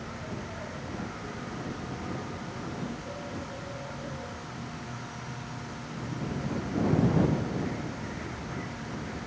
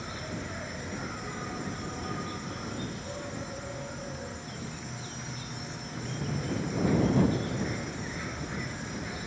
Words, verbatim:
(no speech)